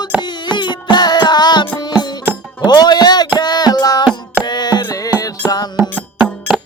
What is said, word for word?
দিতে আমি হয়ে গেলাম পেরেশান।